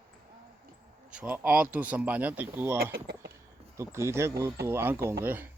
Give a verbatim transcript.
Cho auto sambanya tiku ah tu cứ thế của tu ăn con cái